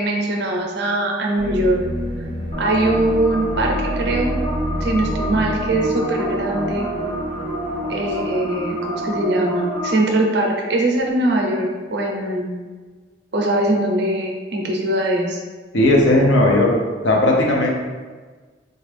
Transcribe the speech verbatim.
Mencionabas a, a New York. Hay un parque, creo, si no estoy mal, que es súper grande. Eh, ¿cómo es que se llama? Central Park. ¿Ese es en Nueva York o en, o sabes en dónde, en qué ciudad es? Sí, ese es en Nueva York. O sea, prácticamente